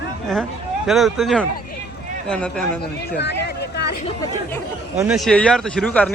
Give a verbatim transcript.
ਚਲੋ ਉੱਤਰ ਜੀ ਹੁਣ ਧਿਆਨ ਨਾਲ ਧਿਆਨ ਨਾਲ। ਉਹਨੇ ਛੇ ਹਜ਼ਾਰ ਤੋਂ ਸ਼ੁਰੂ ਕਰਨੀ।